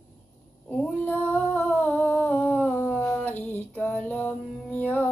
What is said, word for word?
أولئك لم